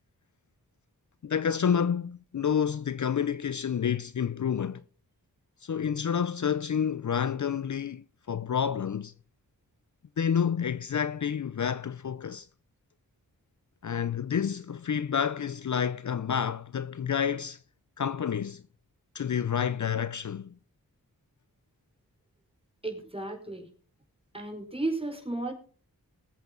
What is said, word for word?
The customer knows the communication needs improvement. So instead of searching randomly for problems, they know exactly where to focus. And this feedback is like a map that guides companies to the right direction. Exactly. And these are small